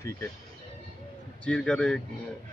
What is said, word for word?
ठीक है चीर कर